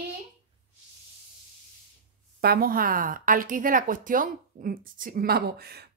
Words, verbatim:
Vamos a, al quiz de la cuestión. Vamos,